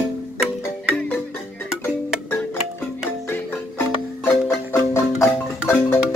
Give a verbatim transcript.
(no speech)